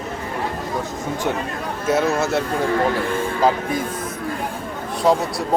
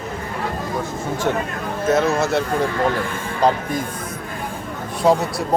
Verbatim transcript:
শুনছেন তেরো হাজার করে বলে পার পিস, সব হচ্ছে